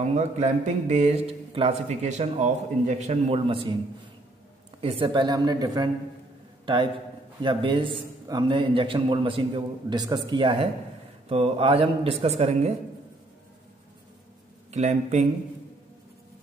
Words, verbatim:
Clamping based classification of injection mould machine. इससे पहले हमने डिफरेंट टाइप या बेस हमने इंजेक्शन मोल्ड मशीन को डिस्कस किया है, तो आज हम डिस्कस करेंगे क्लैंपिंग